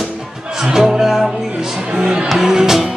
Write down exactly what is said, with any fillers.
So go down, we should be